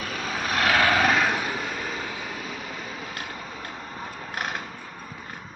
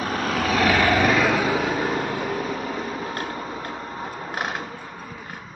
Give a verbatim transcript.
(no speech)